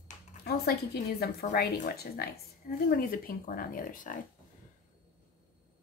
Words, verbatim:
Almost like you can use them for writing, which is nice. And I think I'm going to use a pink one on the other side.